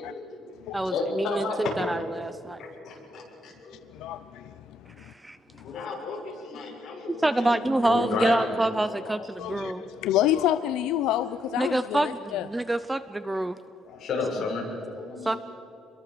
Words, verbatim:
I was meaning to take that out last night. Talk about you hoes, get out of the clubhouse and come to the groove. Well, he talking to you, hoe, because I nigga fuck, nigga fuck the groove. Shut up, Summer. Suck.